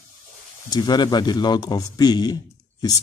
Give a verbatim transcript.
divided by the log of b is